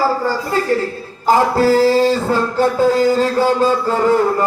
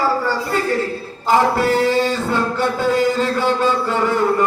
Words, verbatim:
तुम्ही केली आधी संकट निर्गम करून